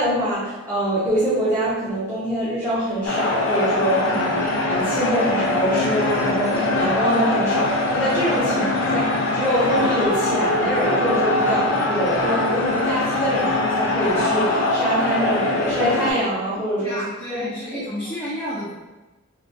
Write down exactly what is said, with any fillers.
的话，呃，有一些国家可能冬天的日照很少，或者说可能呃气候很潮湿啊，然后阳光又很少。那在这种情况下，只有非常有钱的人，或者说比较有有有假期的人，他们才可以去沙滩上晒太阳啊，或者说。对，是一种炫耀的